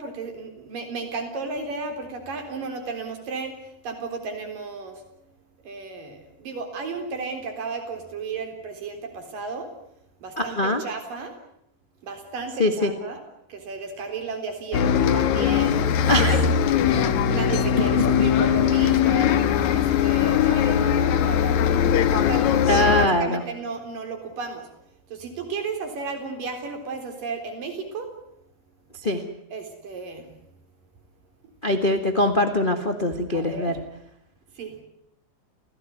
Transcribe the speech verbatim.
porque me, me encantó la idea, porque acá uno no tenemos tren, tampoco tenemos, eh, digo, hay un tren que acaba de construir el presidente pasado, bastante Ajá. chafa, bastante sí, chafa, sí. que se descarrila un día así, bien, nadie se quiere subir por lo mismo, básicamente no, no lo ocupamos. Entonces, si tú quieres hacer algún viaje, lo puedes hacer en México. Sí. Este... Ahí te, te comparto una foto si quieres ver. Sí.